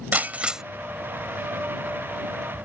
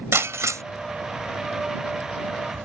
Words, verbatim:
(no speech)